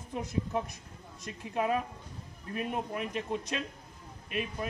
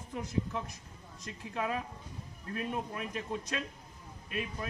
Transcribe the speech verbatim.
শিক্ষক শিক্ষিকারা বিভিন্ন পয়েন্টে করছেন। এই পয়েন্ট